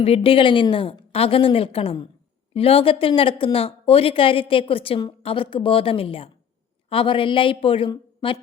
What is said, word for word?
വിഡ്ഢികളിൽ നിന്ന് അകന്നു നിൽക്കണം. ലോകത്തിൽ നടക്കുന്ന ഒരു കാര്യത്തെക്കുറിച്ചും അവർക്ക് ബോധമില്ല. അവർ എല്ലായ്പ്പോഴും